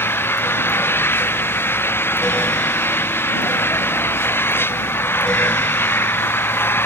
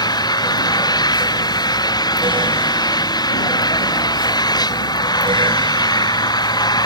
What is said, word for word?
(no speech)